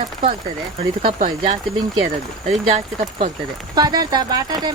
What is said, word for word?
ಕಪ್ಪಾಗ್ತದೆ ನೋಡಿ, ಇದು ಕಪ್ಪಾಗಿದೆ, ಜಾಸ್ತಿ ಬೆಂಕಿ ಇರೋದು ಅದಕ್ಕೆ ಜಾಸ್ತಿ ಕಪ್ಪಾಗ್ತದೆ ಪದಾರ್ಥ. ಬಟಾಟೆ